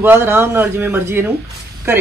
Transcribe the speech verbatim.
ਬਾਅਦ ਆਰਾਮ ਨਾਲ ਜਿਵੇਂ ਮਰਜ਼ੀ ਇਹਨੂੰ